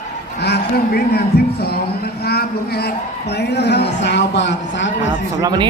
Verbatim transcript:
เครื่องบินแห่งที่สองนะครับลุงแอดไปแล้วครับสาวบาทสาวบาทสำหรับวันนี้